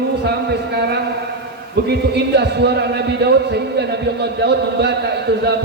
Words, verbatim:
Sampai sekarang begitu indah suara Nabi Daud sehingga Nabi Allah Daud membaca itu zaman